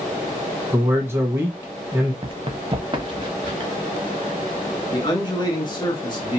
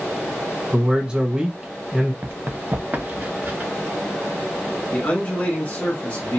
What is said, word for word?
The words are weak and... The undulating surface